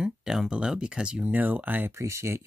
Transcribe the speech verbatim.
down below because you know I appreciate